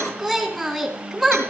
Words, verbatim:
Go away, Maui. Come on.